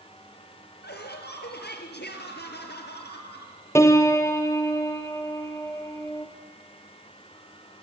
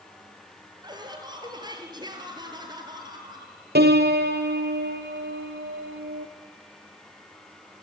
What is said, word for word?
(no speech)